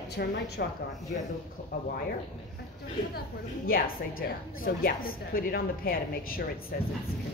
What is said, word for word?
Turn my truck on. Do you have a, a wire? I don't have that portable. Yes, I do. Yeah. So yes, put it on the pad and make sure it says it's connected.